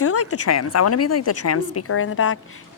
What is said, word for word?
do like the trams. I want to be like the tram speaker in the back.